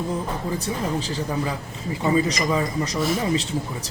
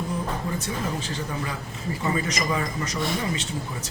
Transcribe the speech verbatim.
করেছে এবং সে সাথে আমরা কমিটির সবার আমরা সবাই মিলে মিষ্টি মুখ করেছি।